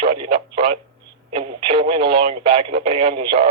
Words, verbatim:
strutting up front, and tailing along the back of the band is our